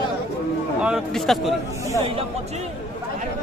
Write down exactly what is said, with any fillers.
और डिस्कस करी।